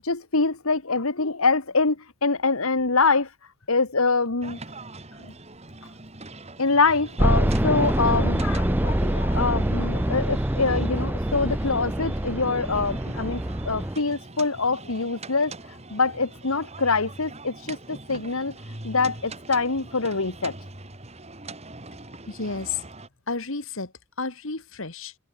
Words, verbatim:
just feels like everything else in in in, in life is um in life uh, so um um uh, if, uh, you know so the closet your uh, I mean uh, feels full of useless, but it's not crisis, it's just a signal that it's time for a reset. Yes, a reset, a refresh.